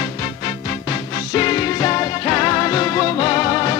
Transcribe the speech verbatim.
(no speech)